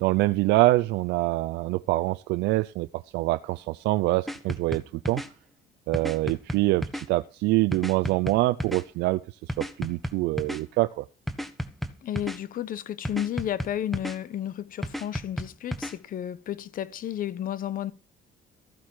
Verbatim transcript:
dans le même village, on a nos parents se connaissent, on est partis en vacances ensemble, voilà, c'est quelqu'un que je voyais tout le temps. Heu et puis, heu, petit à petit, de moins en moins pour au final que ce soit plus du tout, heu, le cas, quoi. Et du coup, de ce que tu me dis, il y a pas eu une, une rupture franche, une dispute, c'est que petit à petit, il y a eu de moins en moins